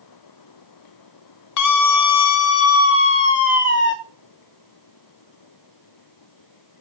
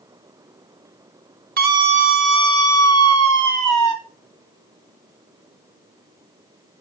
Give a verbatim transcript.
(no speech)